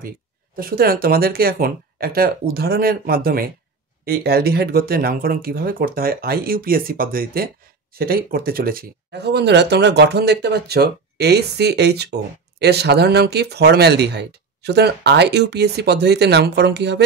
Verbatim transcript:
Graphic. তো সুতরাং তোমাদেরকে এখন একটা উদাহরণের মাধ্যমে এই অ্যালডিহাইড গোত্রের নামকরণ কিভাবে করতে হয় I U P S C পদ্ধতিতে সেটাই করতে চলেছি। দেখো বন্ধুরা, তোমরা গঠন দেখতে পাচ্ছ এইচ সি এইচ ও, এর সাধারণ নাম কি? ফর্মালডিহাইড। সুতরাং I U P S C পদ্ধতিতে নামকরণ কি হবে?